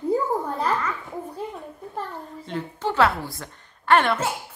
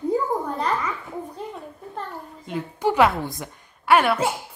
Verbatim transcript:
Nous revoilà pour ouvrir le Poupa Rose. Le Poupa Rose. Alors,